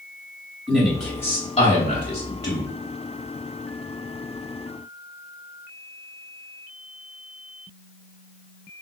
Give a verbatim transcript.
In any case, I am not his dupe.